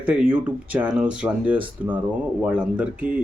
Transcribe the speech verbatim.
అయితే YouTube channels run చేస్తున్నారో వాళ్ళందరికీ